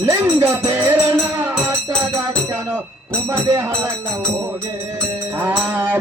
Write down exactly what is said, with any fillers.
ಲಿಂಗ ತೇರನ ಆಟಗಾಡ್ತಾನೋ ಕುಮದೆ ಹಲಕ ಹೋಗೆ.